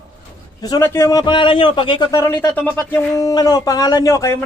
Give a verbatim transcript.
Susunod nyo yung mga pangalan nyo. Pag ikot na rulita, tumapat yung ano, pangalan nyo. Kayo